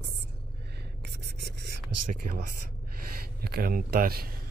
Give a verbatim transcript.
Ось такий глаз. Яка там тарь.